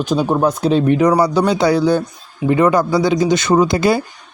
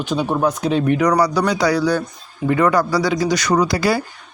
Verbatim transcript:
আলোচনা করব আজকের এই ভিডিওর মাধ্যমে। তাইলে ভিডিওটা আপনাদের কিন্তু শুরু থেকে